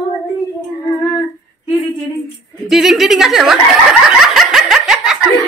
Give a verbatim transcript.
Tiding tiding tiding tiding kasih apa?